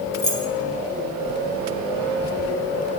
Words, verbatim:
(no speech)